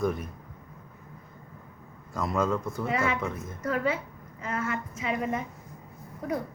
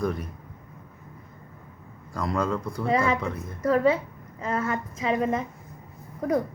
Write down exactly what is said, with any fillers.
ধরি, কামড়ালো প্রথমে, তারপর ইয়ে ধরবে, হাত ছাড়বে না কোনো।